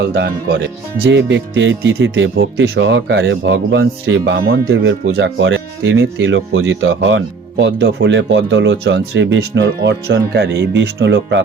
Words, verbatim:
দান করে। যে ব্যক্তি এই তিথিতে ভক্তি সহকারে ভগবান শ্রী বামন দেবের পূজা করে তিনি তিলক পূজিত হন। পদ্ম ফুলে পদ্মলোচন শ্রী বিষ্ণুর অর্চনকারী বিষ্ণুলোক প্রাপ্ত